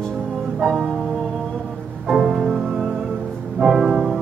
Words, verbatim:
(no speech)